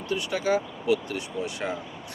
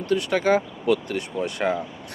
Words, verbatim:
উনত্রিশ টাকা বত্রিশ পয়সা।